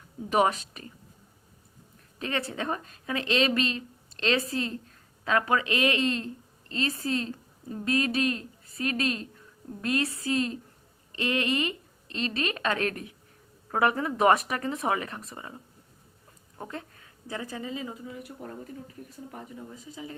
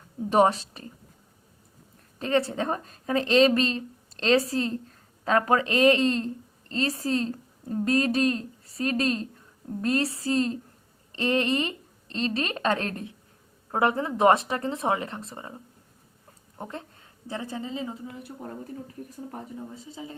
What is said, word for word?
দশটি। ঠিক আছে, দেখো এখানে এ বি, এ সি, তারপর এ ই, E C, B D, C D, B C, এ ই, ই ডি আর এডি, টোটাল কিন্তু দশটা কিন্তু সরলরেখাংশ করালো। ওকে, যারা চ্যানেলে নতুন রয়েছে পরবর্তী নোটিফিকেশন পাওয়ার জন্য অবশ্যই চ্যানেলটাকে